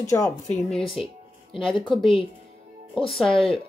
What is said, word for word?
job for your music. You know, there could be also